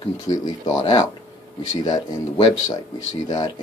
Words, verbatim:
completely thought out. We see that in the website. We see that